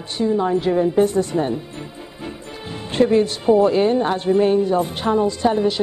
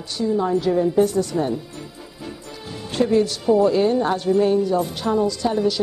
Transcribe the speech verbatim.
two Nigerian businessmen. Tributes pour in as remains of Channels Television